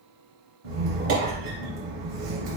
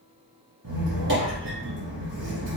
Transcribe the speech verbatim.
(no speech)